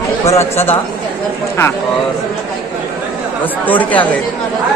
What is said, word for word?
पर अच्छा था। हाँ, और बस तोड़ के आ गए।